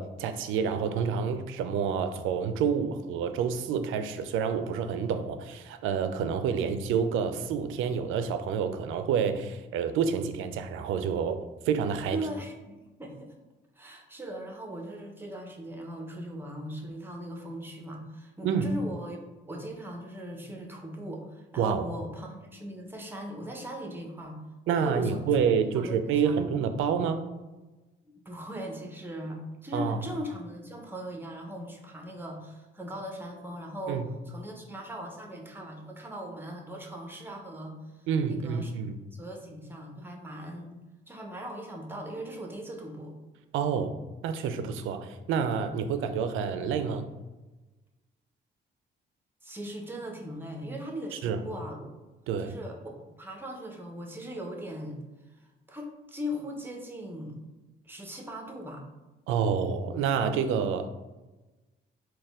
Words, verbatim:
假期，然后通常什么从周五和周四开始，虽然我不是很懂，呃，可能会连休个四五天，有的小朋友可能会呃多请几天假，然后就非常的 happy。对，是的。然后我就是这段时间，然后出去玩，我去了一趟那个风区嘛，嗯，就是嗯，我我经常就是去徒步，然后哇，我旁边是那个在山里，我在山里这一块儿，我就那你想去会就旁边是背很重的包吗？不会，其实就是很啊，正常的，像朋友一样，然后我们去爬那个很高的山峰，然后嗯从那个悬崖上往下面看嘛，就能看到我们很多城市啊和那嗯个是嗯嗯。所有景象，就还蛮就还蛮让我意想不到的，因为这是我第一次徒步。哦，那确实不错。那你会感觉很累吗？其实真的挺累的，因为它那个经过是，啊，就对，是我爬上去的时候，我其实有点，它几乎接近十七八度吧。哦，那这个